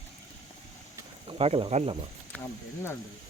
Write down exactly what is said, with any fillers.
பார்க்கலாம் காட்டலாமா? ஆமாம், என்ன